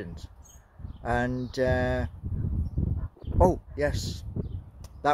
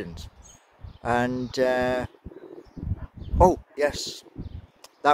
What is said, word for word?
And uh, oh yes, that